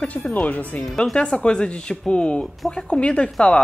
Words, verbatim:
nunca tive nojo, assim. Eu não tenho essa coisa de, tipo, qualquer comida que tá lá.